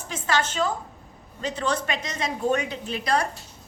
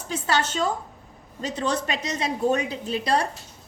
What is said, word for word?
pistachio with rose petals and gold glitter.